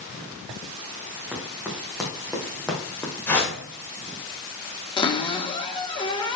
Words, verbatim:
(no speech)